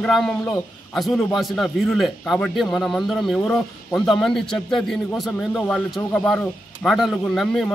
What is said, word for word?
గ్రామంలో అసూలు బాసిన వీరులే కాబట్టి మనమందరం ఎవరో కొంతమంది చెప్తే దీనికోసం ఏందో వాళ్ళు చౌకబారు మాటలకు నమ్మి